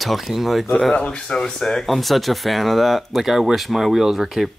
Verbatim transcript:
talking like Doesn't that. Doesn't that look so sick? I'm such a fan of that. Like, I wish my wheels were capable